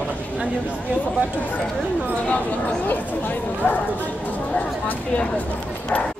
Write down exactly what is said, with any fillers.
A nie, nie zobaczył sobie? No, nie chcę.